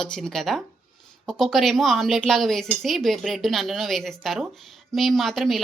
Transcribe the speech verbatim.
వచ్చింది కదా. ఒక్కొక్కరేమో ఆమ్లెట్ లాగా వేసేసి బ్రెడ్ నన్నునో వేసేస్తారు, మేము మాత్రం ఇలా